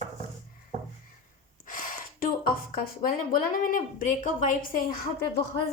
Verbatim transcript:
two of cups, मैंने बोला ना मैंने ब्रेकअप वाइब्स है यहाँ पे बहुत